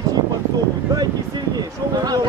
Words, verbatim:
Дайте сильнее, что вы его...